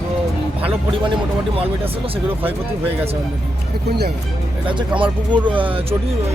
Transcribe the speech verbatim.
তো ভালো পরিমাণে মোটামুটি মাল মেটাচ্ছিল, সেগুলো ক্ষয়ক্ষতি হয়ে গেছে অলরেডি। কোন জায়গায়? এটা হচ্ছে কামারপুকুর চটি।